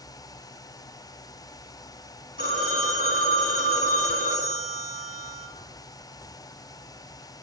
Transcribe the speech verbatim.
(no speech)